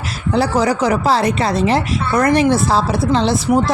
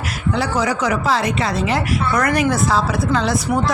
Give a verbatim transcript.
நல்லா கொர கொரப்பாக அரைக்காதீங்க. குழந்தைங்க சாப்பிட்றதுக்கு நல்லா ஸ்மூத்தாக